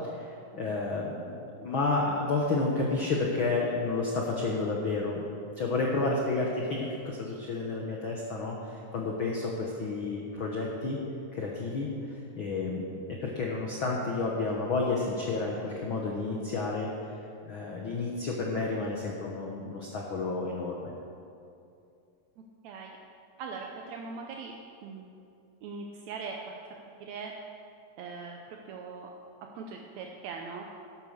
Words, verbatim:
Ehm, ma a volte non capisce perché non lo sta facendo davvero. Cioè vorrei provare a spiegarti meglio che cosa succede nella mia testa, no, quando penso a questi progetti creativi, ehm, e perché nonostante io abbia una voglia sincera in qualche modo di iniziare, ehm, l'inizio per me rimane sempre uno un ostacolo enorme. Okay. Allora potremmo magari, mhmm, iniziare a capire, ehm, proprio appunto il perché, no,